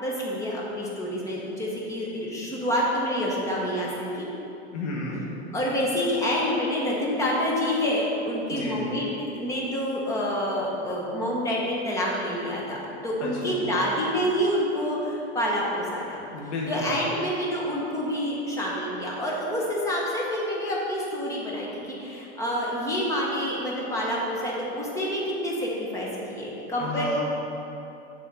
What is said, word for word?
बस ये अपनी स्टोरीज में जैसे कि शुरुआत तो मेरी यशोदा मैया से की हुँ, और वैसे ही एंड में रतन टाटा जी है, उनकी जी, मम्मी ने तो अ अ, मॉम डैड ने तलाक ले लिया था, तो उनकी अच्छा, दादी ने ही उनको पाला-पोसा था। तो बिल्कुल, एंड में मैंने उनको भी शामिल किया और उस हिसाब से फिर मैंने अपनी स्टोरी बनाई क्योंकि अ, ये माँ ने मतलब पाला-पोसा है तो उसने भी कितने सैक्रिफाइस किए कंपेयर हाँ,